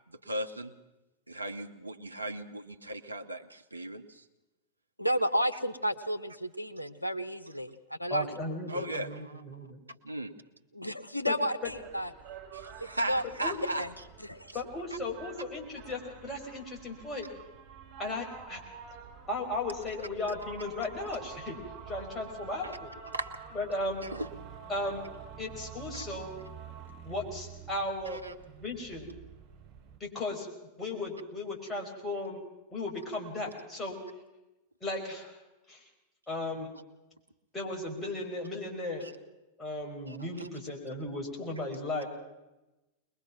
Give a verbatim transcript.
the person, how you what you how you what you take out that experience. No, but I can transform into a demon very easily, and I like it. Oh yeah. Mm. You know what I mean? Like, but also, also interesting. But that's an interesting point, and I, I, I would say that we are demons right now, actually, trying to transform out of it. But um, um, it's also what's our vision, because we would we would transform, we would become that. So. Like, um, there was a billionaire, millionaire um, movie presenter who was talking about his life,